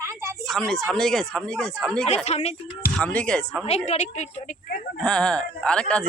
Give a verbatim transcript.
সামনে সামনে গেছে সামনে গেছে সামনে গেছে সামনে সামনে গেছে সামনে একটু একটু একটু হ্যাঁ হ্যাঁ আরেকটা